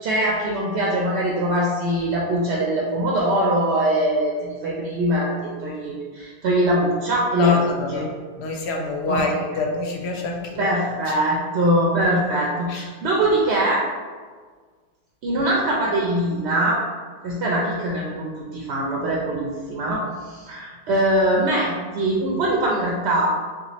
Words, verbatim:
C'è a chi non piace magari trovarsi la buccia del pomodoro e te li fai prima e togli, togli la buccia e lo No, no, no, aggiungi. no, noi siamo uguali, Ok, a noi ci piace anche la buccia. perfetto, perfetto. Dopodiché, in un'altra padellina, questa è la chicca che non tutti fanno, però è buonissima, eh, metti un po' di pangrattato